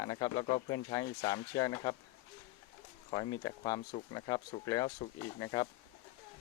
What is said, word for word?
นะครับแล้วก็เพื่อนช้างอีกสามเชือกนะครับขอให้มีแต่ความสุขนะครับสุขแล้วสุขอีกนะครับ